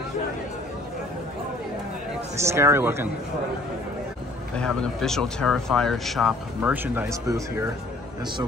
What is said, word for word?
It's scary looking. They have an official Terrifier shop merchandise booth here. That's so